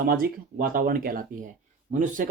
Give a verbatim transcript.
सामाजिक वातावरण कहलाती है। मनुष्य का